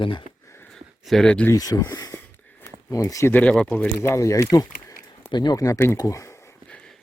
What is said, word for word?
серед лісу. Вон всі дерева повирізали, я йду пеньок на пеньку.